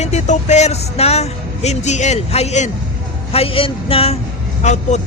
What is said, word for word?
twenty-two pairs na M G L, high-end. High-end na output.